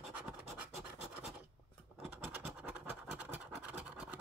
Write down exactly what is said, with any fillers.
(no speech)